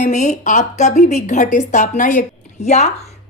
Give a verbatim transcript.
में आप कभी भी घट स्थापना या